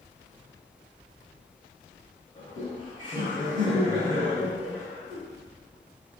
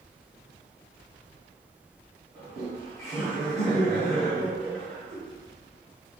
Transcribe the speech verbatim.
(no speech)